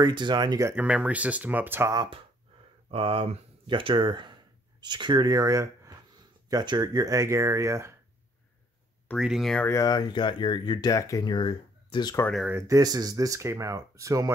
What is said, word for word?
Great design. You got your memory system up top. Um, you got your security area. You got your, your egg area. Breeding area. You got your, your deck and your discard area. This is, this came out so much